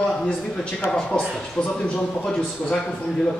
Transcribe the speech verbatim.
Niezwykle ciekawa postać. Poza tym, że on pochodził z kozaków, on wielokrotnie